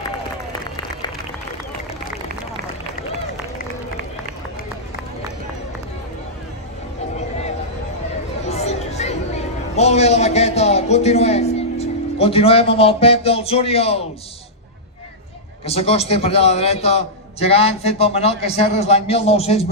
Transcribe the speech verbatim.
Molt bé la maqueta, continuem. Continuem amb el Pep dels Oriols, que s'acosta per allà a la dreta, gegant fet pel Manel Casserres l'any mil nou-cents